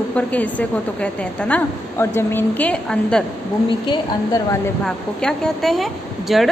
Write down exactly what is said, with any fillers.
ऊपर के हिस्से को तो कहते हैं तना, और ज़मीन के अंदर, भूमि के अंदर वाले भाग को क्या कहते हैं? जड़